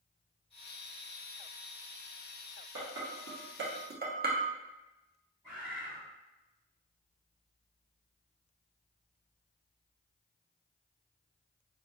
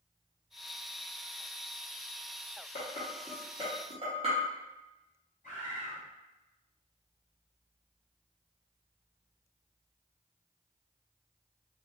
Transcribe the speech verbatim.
(no speech)